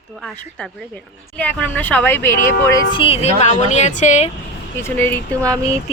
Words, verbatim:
তো আসুক তারপরে বেরোনো। এখন আমরা সবাই বেরিয়ে পড়েছি, যে মামনি আছে পিছনে, ঋতু মামি,